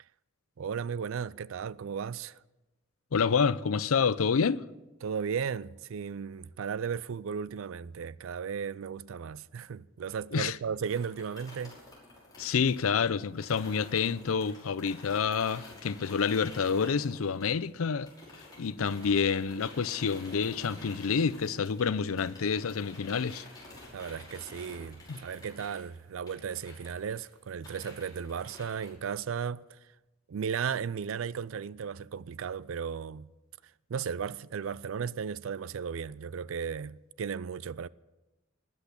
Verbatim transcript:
Hola, muy buenas, ¿qué tal? ¿Cómo vas? Hola Juan, ¿cómo has estado? ¿Todo bien? ¿Todo bien? Sin parar de ver fútbol últimamente, cada vez me gusta más. ¿Los has, lo has estado siguiendo últimamente? Sí, claro, siempre he estado muy atento. Ahorita que empezó la Libertadores en Sudamérica y también la cuestión de Champions League, que está súper emocionante esas semifinales. La verdad es que sí. A ver qué tal la vuelta de semifinales con el tres a tres del Barça en casa. Milán, en Milán ahí contra el Inter va a ser complicado, pero no sé, el Barce- el Barcelona este año está demasiado bien. Yo creo que tienen mucho para...